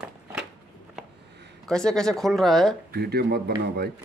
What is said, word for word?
कैसे कैसे खुल रहा है। वीडियो मत बनाओ भाई।